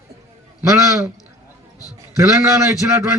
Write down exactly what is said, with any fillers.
మన తెలంగాణ ఇచ్చినటువంటి